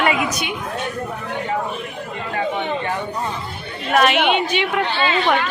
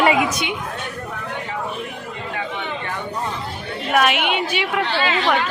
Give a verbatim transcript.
लगी लाइन जी पूरा कौ